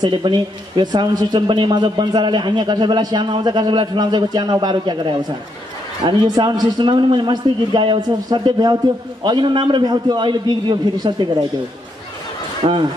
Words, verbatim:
त्यसैले पनि यो साउन्ड सिस्टम पनि माझो बन्चाराले हान्या कसै बेला सानो आउँछ कसै बेला ठुलो आउँछ च्यानो बारो क्या गरे आउँछ अनि यो साउन्ड सिस्टममा पनि मैले मस्तै गीत गाएको छु सत्य भ्याउ थियो अघिनो नाम्रो भ्याउ थियो अहिले बिग्रियो फेरि सत्य गराइदियो अँ